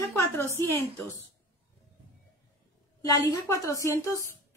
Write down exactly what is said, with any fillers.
cuatrocientos. La lija cuatrocientos